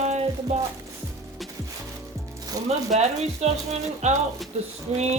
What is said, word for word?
the box. Well, my battery starts running out, the screen